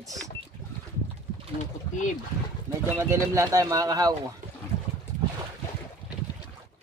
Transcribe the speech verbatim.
Kutib. Medyo madilim lang tayo mga kahaw.